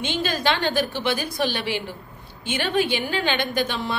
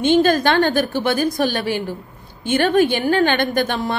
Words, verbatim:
நீங்கள் தான் அதற்கு பதில் சொல்ல வேண்டும். இரவு என்ன நடந்ததம்மா